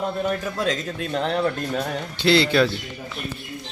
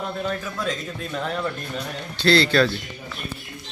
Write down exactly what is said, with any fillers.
ਤੇਰਾ ਇੱਧਰ ਭਰੇਗੀ ਚੱਡੀ ਮੈਂ ਆ ਵੱਡੀ ਮੈਂ ਆ। ਠੀਕ ਹੈ ਜੀ।